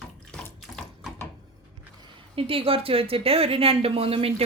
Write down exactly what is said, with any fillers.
ഇനി തീ കുറച്ച് വെച്ചിട്ട് ഒരു രണ്ട് മൂന്ന് മിനിറ്റ്